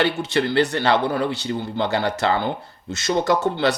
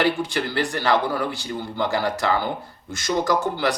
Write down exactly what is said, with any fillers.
ari gutyo bimeze ntago noneho bikiri ibihumbi magana atanu bishoboka ko bimaze